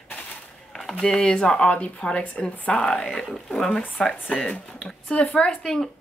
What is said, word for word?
these are all the products inside. Ooh, I'm excited. So the first thing